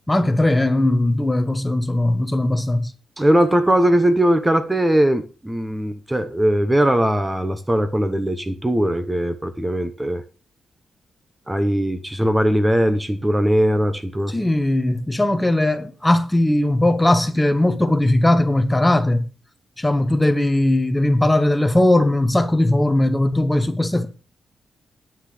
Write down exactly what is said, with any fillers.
Ma anche tre, eh, non- due forse non sono, non sono abbastanza. E un'altra cosa che sentivo del karate, mh, cioè, è vera la, la storia quella delle cinture, che praticamente hai, ci sono vari livelli, cintura nera, cintura... Sì, diciamo che le arti un po' classiche, molto codificate come il karate, diciamo, tu devi, devi imparare delle forme, un sacco di forme, dove tu poi su queste